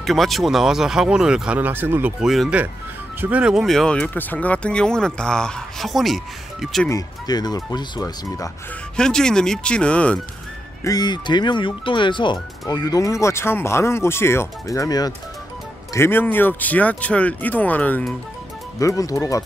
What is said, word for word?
학교 마치고 나와서 학원을 가는 학생들도 보이는데, 주변에 보면 옆에 상가 같은 경우에는 다 학원이 입점이 되어 있는 걸 보실 수가 있습니다. 현재 있는 입지는 여기 대명 육동에서 어, 유동인구가 참 많은 곳이에요. 왜냐면 대명역 지하철 이동하는 넓은 도로가